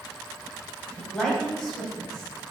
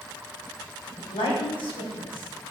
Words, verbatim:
Lightning swiftness.